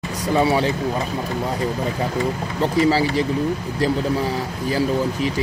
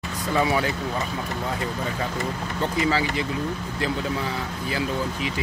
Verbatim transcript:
asalaamaaleykum wa rahmatullahi wa barakaatu mbokk yi maa ngi jégalu démb dama yend woon ci